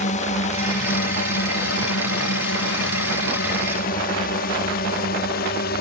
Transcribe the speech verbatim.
(no speech)